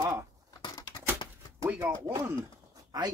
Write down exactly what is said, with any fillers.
Ah, we got one.